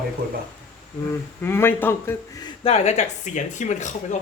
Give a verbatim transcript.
เหตุผลป่ะอืมไม่ต้องได้ได้จากเสียงที่มันเข้าไปรอบ